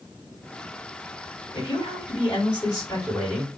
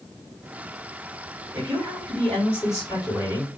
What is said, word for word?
If you happen to be endlessly speculating